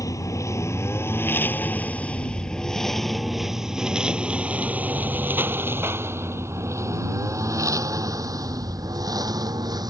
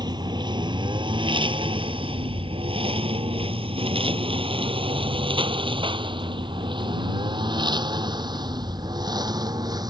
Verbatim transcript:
(no speech)